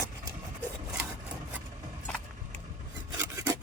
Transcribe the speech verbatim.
(no speech)